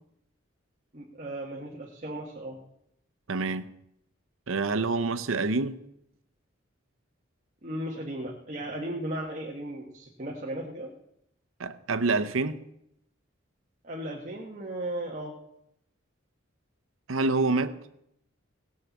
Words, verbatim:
آه، مهنته الأساسية ممثل اه. تمام. آه، هل هو ممثل قديم؟ مش قديم لا، يعني قديم بمعنى ايه؟ قديم الستينات سبعينات كده. آه، قبل ألفين؟ قبل ألفين اه. آه. هل هو مات؟